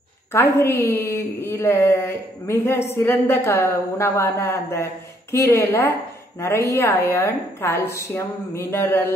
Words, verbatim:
காய்கறியில் மிக சிறந்த க உணவான அந்த கீரையில் நிறைய அயர்ன், கால்சியம், மினரல்